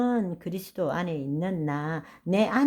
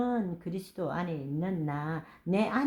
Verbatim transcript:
그리스도 안에 있는 나, 내 안에